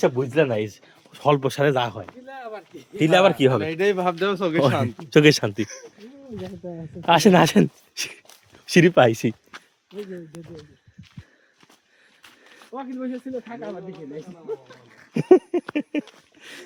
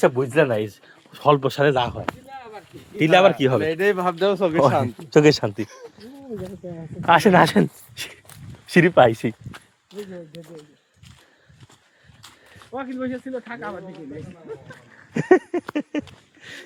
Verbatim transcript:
আচ্ছা বুঝলে না, স্বল্প সারে যা হয় দিলে আবার কি হবে, এটাই ভাবতে হবে চোখের শান্তি, চোখের শান্তি। আসেন আসেন, সিঁড়ি পাইছি। ওয়াকিল বসেছিল, থাক আমার দিকে।